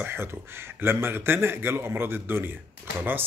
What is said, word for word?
صحته. لما اغتنى جاله امراض الدنيا خلاص.